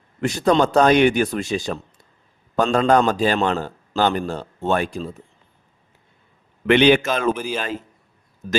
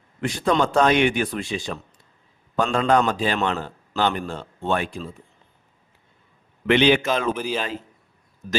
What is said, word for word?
വിശുദ്ധ മത്തായി എഴുതിയ സുവിശേഷം പന്ത്രണ്ടാം അധ്യായമാണ് നാം ഇന്ന് വായിക്കുന്നത്. ബലിയേക്കാൾ ഉപരിയായി